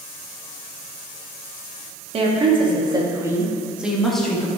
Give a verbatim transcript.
They are princesses, said the queen, so you must treat them